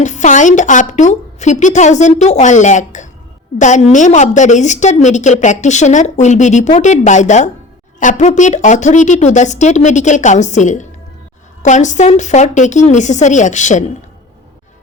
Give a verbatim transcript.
fined up to fifty thousand to one lakh. The name of the registered medical practitioner will be reported by the appropriate authority to the State Medical Council concerned for taking necessary action.